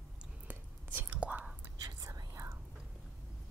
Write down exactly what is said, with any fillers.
情况是怎么样？